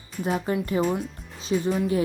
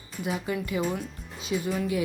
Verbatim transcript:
झाकण ठेवून शिजवून घ्यायचं.